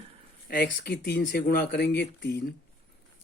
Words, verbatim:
x की तीन से गुणा करेंगे तीन,